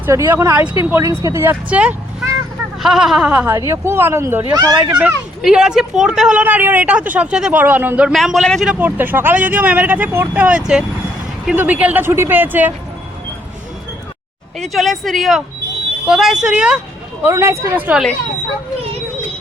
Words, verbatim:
তো রিও এখন ice cream cold drinks খেতে যাচ্ছে। হা হা হা হা হা রিও খুব আনন্দ। রিও সবাইকে রিওর আজকে পড়তে হলো না, রিওর এটা হচ্ছে সবচেয়ে বড় আনন্দ। ওর ম্যাম বলে গেছিলো পড়তে, সকালে যদিও ম্যামের কাছে পড়তে হয়েছে কিন্তু বিকেলটা ছুটি পেয়েছে। এই যে চলে এসছে রিও। কোথায় এসছে রিও? অরুণ আইসক্রিমের স্টলে।